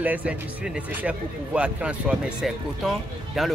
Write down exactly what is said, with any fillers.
les industries nécessaires pour pouvoir transformer ces cotons dans le